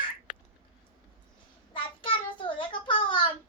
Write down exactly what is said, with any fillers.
ตัดการสูตรแล้วก็พ่อวาง